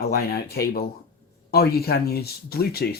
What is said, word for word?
a line out cable, or you can use Bluetooth.